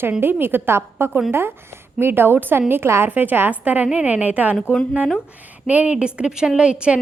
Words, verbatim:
అండి. మీకు తప్పకుండా మీ డౌట్స్ అన్నీ క్లారిఫై చేస్తారని నేనైతే అనుకుంటున్నాను. నేను ఈ డిస్క్రిప్షన్లో ఇచ్చాను